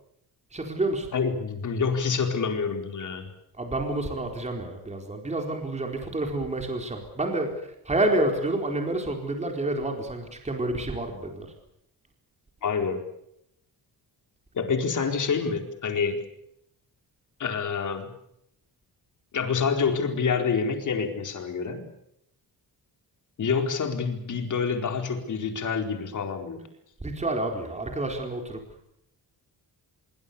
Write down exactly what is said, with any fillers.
Hiç hatırlıyor musun? Ay, yok hiç hatırlamıyorum bunu ya. Abi ben bunu sana atacağım ya birazdan. Birazdan bulacağım. Bir fotoğrafını bulmaya çalışacağım. Ben de hayal meyal hatırlıyordum. Annemlere sordum. Dediler ki evet vardı. Sanki küçükken böyle bir şey vardı dediler. Aynen. Ya peki sence şey mi? Hani eee, ya bu sadece oturup bir yerde yemek yemek mi sana göre? Yoksa bir, bir böyle daha çok bir ritüel gibi falan mı? Ritüel abi ya. Arkadaşlarla oturup